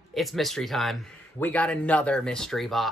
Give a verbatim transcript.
It's mystery time. We got another mystery box.